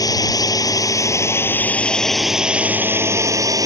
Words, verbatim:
(no speech)